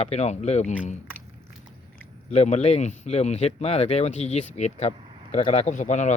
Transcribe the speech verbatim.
ครับพี่น้องเริ่มเริ่มมาเร่งเริ่มเฮ็ดมาตั้งแต่วันที่ยี่สิบเอ็ดครับกรกฎาคมสองพันห้าร้อย